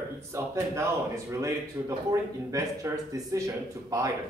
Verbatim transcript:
Its up and down is related to the foreign investors' decision to buy the